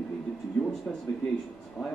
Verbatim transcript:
to your specifications. I